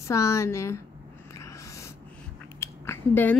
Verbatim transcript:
Sun. Then